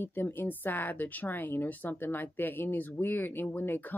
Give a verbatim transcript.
meet them inside the train or something like that. And it's weird. And when they come